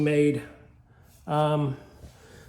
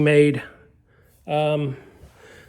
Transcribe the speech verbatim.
made. Um,